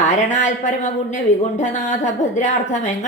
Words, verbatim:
കാരണാൽ പരമപുണ്യ വികുണ്ഠനാഥ ഭദ്രാർത്ഥമെങ്ങൾ